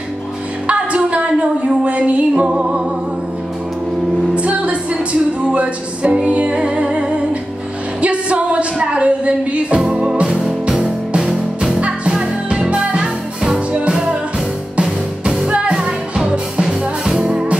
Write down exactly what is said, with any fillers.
I do not know you anymore to listen to the words you're saying. You're so much louder than before.